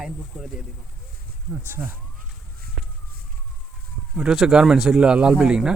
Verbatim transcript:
Input করে দিয়ে দিব। আচ্ছা, ওটা হচ্ছে গার্মেন্টস, লাল বিল্ডিং না?